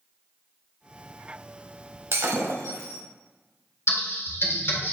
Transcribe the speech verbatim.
(no speech)